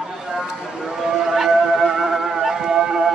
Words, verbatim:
(no speech)